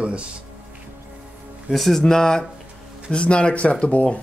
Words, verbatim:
This is not, this is not acceptable.